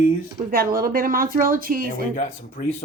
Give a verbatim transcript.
We've got a little bit of mozzarella cheese. And we got some pre